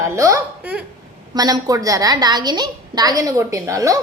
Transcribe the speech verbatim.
వాళ్ళు మనం కొడదారా డాగిని డాగిని కొట్టిండ్రు వాళ్ళు